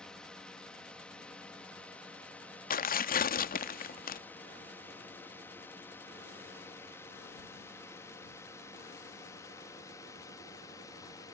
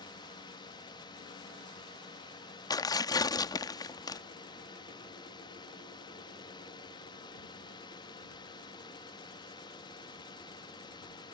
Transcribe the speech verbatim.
(no speech)